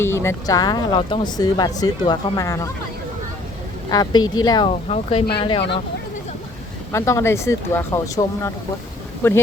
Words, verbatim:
ปีนะจ๊ะเราต้องซื้อบัตรซื้อตั๋วเข้ามาเนาะอ่าปีที่แล้วเขาเคยมาแล้วเนาะมันต้องได้ซื้อตั๋วเขาชมเนาะทุกคน